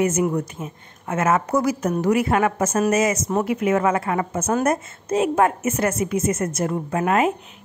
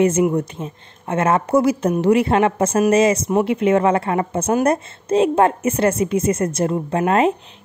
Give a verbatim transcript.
Amazing होती हैं। अगर आपको भी तंदूरी खाना पसंद है या स्मोकी फ्लेवर वाला खाना पसंद है तो एक बार इस रेसिपी से इसे ज़रूर बनाएं।